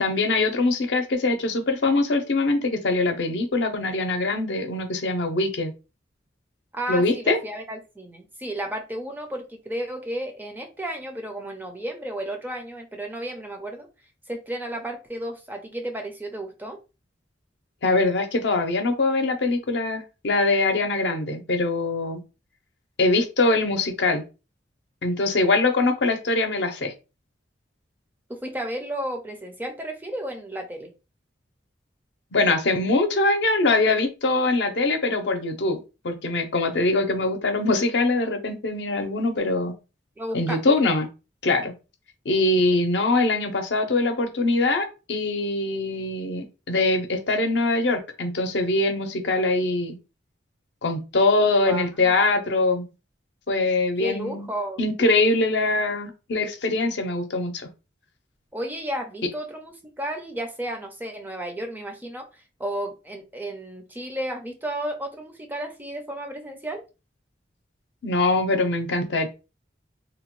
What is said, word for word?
También hay otro musical que se ha hecho súper famoso últimamente, que salió la película con Ariana Grande, uno que se llama Wicked. ¿Lo Ah, sí, la fui viste? a ver al cine. Sí, la parte uno porque creo que en este año, pero como en noviembre o el otro año, eh, pero en noviembre me acuerdo, se estrena la parte dos. ¿A ti qué te pareció? ¿Te gustó? La verdad es que todavía no puedo ver la película, la de Ariana Grande, pero he visto el musical. Entonces igual lo conozco la historia, me la sé. ¿Tú fuiste a verlo presencial, te refieres, o en la tele? Bueno, hace muchos años lo había visto en la tele, pero por YouTube, porque me, como te digo que me gustan los musicales, de repente miro alguno, pero Lo en YouTube buscaste. nomás, claro. Y no, el año pasado tuve la oportunidad y de estar en Nueva York, entonces vi el musical ahí con todo en el ¡Guau! teatro. Fue ¡Qué bien lujo! increíble la, la experiencia, me gustó mucho. Oye, ¿ya has visto Y otro musical? Ya sea, no sé, en Nueva York, me imagino, o en, en Chile, ¿has visto o- otro musical así de forma presencial? no, pero me encanta.